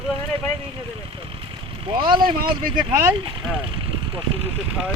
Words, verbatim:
বল এই মাছ বেঁচে খাই। হ্যাঁ কষ্ট বেঁচে খাই।